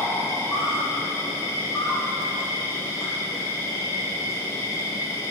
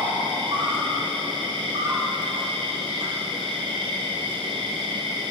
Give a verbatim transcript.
(no speech)